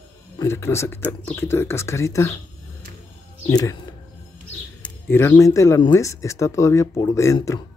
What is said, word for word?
Mira que vamos a quitar un poquito de cascarita. Miren. Y realmente la nuez está todavía por dentro.